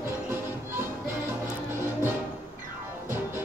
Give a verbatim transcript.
(no speech)